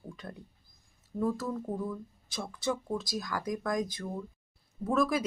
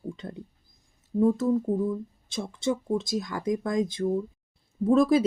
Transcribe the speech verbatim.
উঠালি। নতুন কুড়ুল, চকচক করছে হাতে পায়ে জোর। বুড়োকে